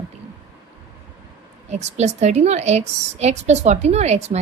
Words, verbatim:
x plus thirteen or x x plus fourteen or x minus